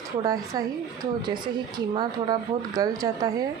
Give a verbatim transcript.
थोड़ा सा ही तो जैसे ही कीमा थोड़ा बहुत गल जाता है